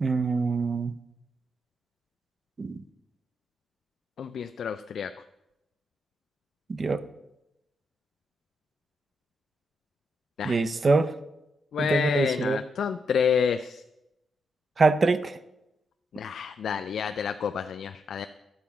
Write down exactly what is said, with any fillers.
Mm, Un pintor austriaco. Dio. Ah, Listo. ¿Qué te bueno, pareció? son tres. Hat-trick. Ah, dale, llévate la copa, señor. Adelante.